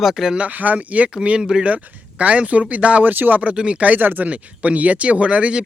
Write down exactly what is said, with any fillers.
बकऱ्यांना हा एक main breeder कायमस्वरूपी दहा वर्षी वापरा तुम्ही, काहीच अडचण नाही. पण याचे होणारे जे